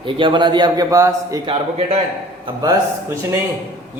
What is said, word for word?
ये क्या बना दिया आपके पास, एक कार्बोकेटायन। अब बस कुछ नहीं,